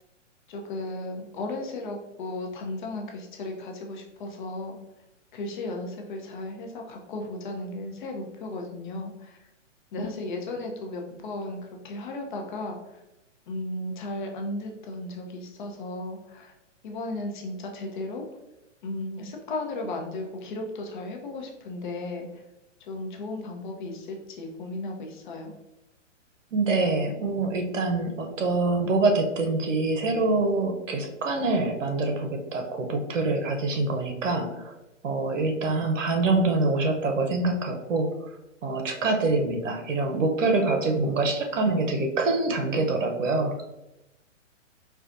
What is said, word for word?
조금 어른스럽고 단정한 글씨체를 가지고 싶어서 글씨 연습을 잘 해서 갖고 보자는 게 새 목표거든요. 근데 사실 예전에도 몇 번 그렇게 하려다가 음 잘 안 됐던 적이 있어서 이번에는 진짜 제대로 음 습관으로 만들고 기록도 잘 해 보고 싶은데 좀 좋은 방법이 있을지 고민하고 있어요. 네. 어 일단 어떤 뭐가 됐든지 새로 이렇게 습관을 만들어 보겠다고 목표를 가지신 거니까 어 일단 한 반 정도는 오셨다고 생각하고 어 축하드립니다. 이런 목표를 가지고 뭔가 시작하는 게 되게 큰 단계더라고요.